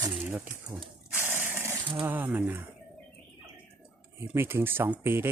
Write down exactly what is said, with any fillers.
อันนี้รถที่คุณช่อมะนาวอีกไม่ถึงสองปีได้